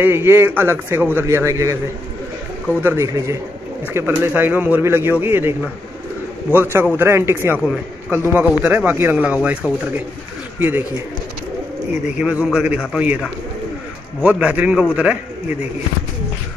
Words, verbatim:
ये अलग से कबूतर लिया था एक जगह से। कबूतर देख लीजिए, इसके परले साइड में मोर भी लगी होगी, ये देखना बहुत अच्छा कबूतर है, एंटिक्स आंखों में कलदुमा कबूतर है, बाकी रंग लगा हुआ है इस कबूतर के। ये देखिए, ये देखिए मैं जूम करके दिखाता हूँ, ये रहा, बहुत बेहतरीन कबूतर है, ये देखिए।